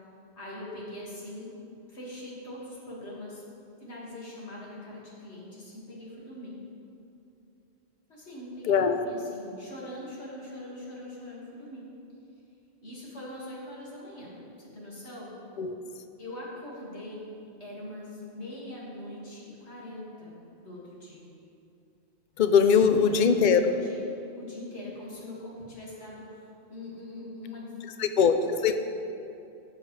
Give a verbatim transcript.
Aí eu peguei assim, fechei todos os programas, finalizei chamada na cara de cliente, assim, peguei e fui dormir. Assim, peguei e dormi, É. assim, chorando, chorando, chorando, chorando, chorando, fui dormir. Isso foi umas oito horas da manhã, pra você ter noção, Isso. eu acordei, era umas meia-noite e quarenta do outro dia. Tu dormiu o dia inteiro? O dia o dia inteiro, é como se o meu corpo tivesse dado um um uma des Desligou, desli